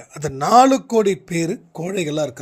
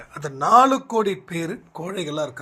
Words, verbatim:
அந்த நாலு கோடி பேர் கோழைகளாக இருக்காங்க.